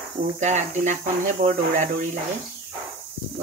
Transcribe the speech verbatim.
উৰুকাৰ আগদিনাখনহে বৰ দৌৰা দৌৰি লাগে